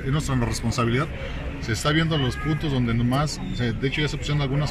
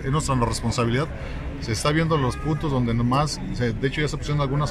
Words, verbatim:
es nuestra responsabilidad. Se está viendo los puntos donde nomás, de hecho ya se pusieron algunas